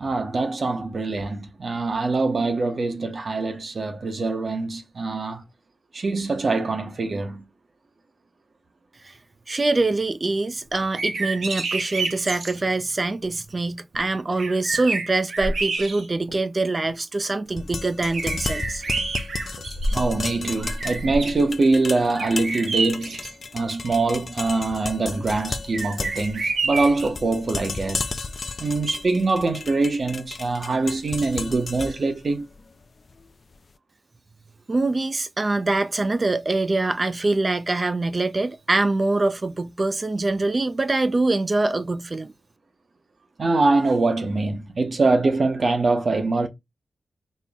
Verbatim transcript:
Ah, that sounds brilliant. Uh, I love biographies that highlights uh, perseverance. Uh, she's such an iconic figure. She really is. Uh, it made me appreciate the sacrifice scientists make. I am always so impressed by people who dedicate their lives to something bigger than themselves. Oh, me too. It makes you feel uh, a little bit uh, small uh, in the grand scheme of the things, but also hopeful, I guess. Mm, speaking of inspirations, uh, have you seen any good movies lately? Movies, uh, that's another area I feel like I have neglected. I am more of a book person generally, but I do enjoy a good film. Ah, I know what you mean. It's a different kind of uh, immersion.